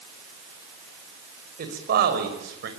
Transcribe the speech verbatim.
It's folly, spring.